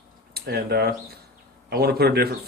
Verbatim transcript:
And uh, I want to put a different